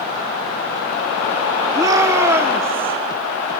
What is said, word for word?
Nice!